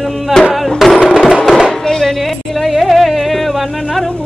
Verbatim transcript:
வண்ண நரும்